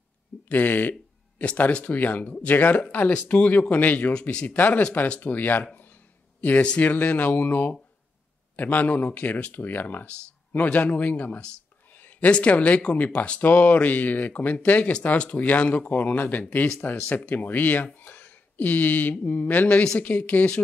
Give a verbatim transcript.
de estar estudiando, llegar al estudio con ellos, visitarles para estudiar y decirle a uno, hermano, no quiero estudiar más. No, ya no venga más. Es que hablé con mi pastor y le comenté que estaba estudiando con un adventista del séptimo día y él me dice que, que eso